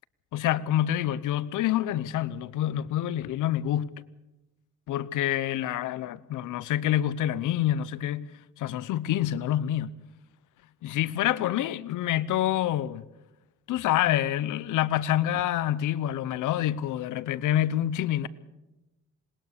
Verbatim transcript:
O sea, como te digo, yo estoy desorganizando, no puedo, no puedo elegirlo a mi gusto, porque la, la- no, no sé qué le guste a la niña, no sé qué, o sea, son sus quince, no los míos. Si fuera por mí, meto, tú sabes, la pachanga antigua, lo melódico, de repente meto un chino.